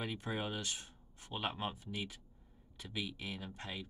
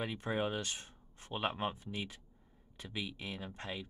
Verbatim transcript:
Already pre-orders for that month need to be in and paid